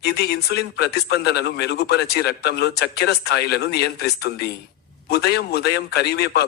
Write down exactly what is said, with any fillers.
ఇది ఇన్సులిన్ ప్రతిస్పందనను మెరుగుపరచి రక్తంలో చక్కెర స్థాయిలను నియంత్రిస్తుంది. ఉదయం ఉదయం కరివేపాకు